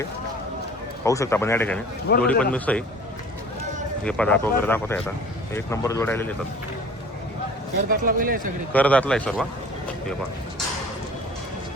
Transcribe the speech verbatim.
पाहू शकता आपण या ठिकाणी जोडी पण मिस आहे. हे पदार्थ वगैरे दाखवता येतात. एक नंबर जोड्या आलेले येतात. करदातला आहे सर्व. हे पहा